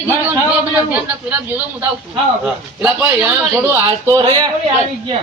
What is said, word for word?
પેલા ભાઈ આમ થોડું હાલતો રે આવી ગયા